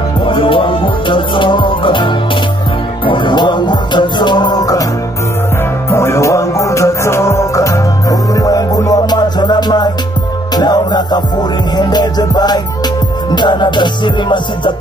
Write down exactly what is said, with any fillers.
moyo wangu utatoka, moyo wangu utatoka, moyo wangu utatoka. Ulimwengu wa macho na mai, na unakafuri hendeje bai, ndana dasiri masita